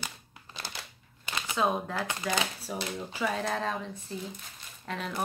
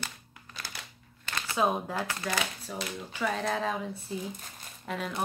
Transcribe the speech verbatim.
So that's that. So we'll try that out and see. And then